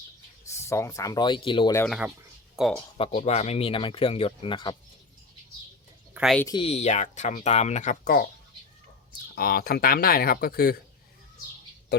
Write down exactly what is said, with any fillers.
สองสามร้อยกิโลแล้วนะครับก็ปรากฏว่าไม่มีน้ำมันเครื่องหยดนะครับใครที่อยากทำตามนะครับก็ทำตามได้นะครับก็คือตัว